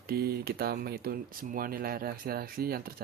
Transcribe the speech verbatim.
Jadi kita menghitung semua nilai reaksi-reaksi yang terjadi